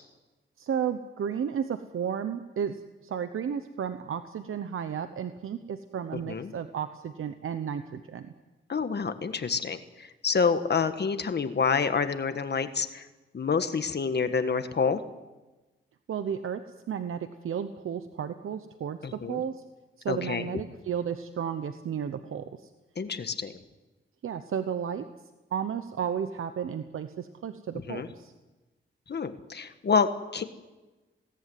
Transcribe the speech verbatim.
So green is a form is sorry, green is from oxygen high up and pink is from a mix Hmm. of oxygen and nitrogen. Oh, wow, interesting. So, uh, can you tell me why are the northern lights mostly seen near the North Pole? Well, the Earth's magnetic field pulls particles towards the Hmm. poles, so the Okay, magnetic field is strongest near the poles. interesting. Yeah, so the lights almost always happen in places close to the Hmm. poles. Hmm. Well,